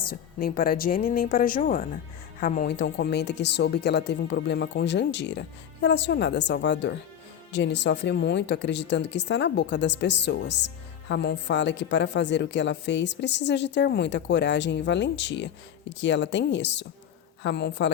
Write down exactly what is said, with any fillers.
nem para Jenny nem para Joana. Ramon então comenta que soube que ela teve um problema com Jandira, relacionado a Salvador. Jenny sofre muito, acreditando que está na boca das pessoas. Ramon fala que para fazer o que ela fez precisa de ter muita coragem e valentia, e que ela tem isso. Ramon fala